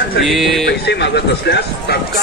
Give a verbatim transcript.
ये